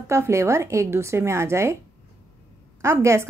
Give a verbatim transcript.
का फ्लेवर एक दूसरे में आ जाए। अब गैस